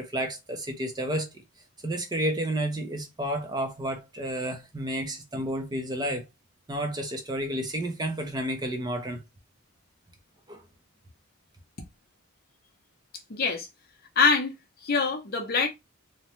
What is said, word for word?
reflects the city's diversity. So this creative energy is part of what uh, makes Istanbul feels alive, not just historically significant but dynamically modern. Yes, and here the blood